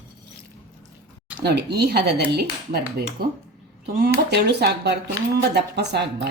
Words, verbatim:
ನೋಡಿ ಈ ಹದದಲ್ಲಿ ಬರಬೇಕು. ತುಂಬ ತೆಳು ಸಾಗಬಾರ್ದು, ತುಂಬ ದಪ್ಪ ಸಾಗಬಾರ್ದು.